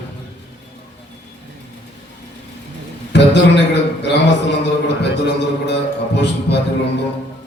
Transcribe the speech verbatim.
పెద్దలు ఇక్కడ గ్రామస్తులందరూ కూడా పెద్దలందరూ కూడా అపోజిషన్ పార్టీలో ఉండడం